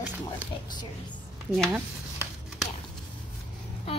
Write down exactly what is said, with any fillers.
There's more pictures. Yeah. Yeah.